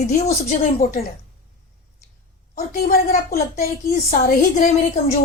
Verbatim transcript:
विधि है वो सबसे ज़्यादा इंपॉर्टेंट है। और कई बार अगर आपको लगता है कि सारे ही ग्रह मेरे कमजोर